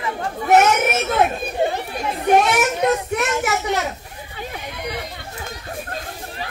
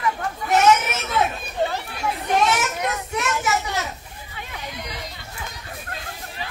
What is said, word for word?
Very good, same to same చేస్తున్నారు.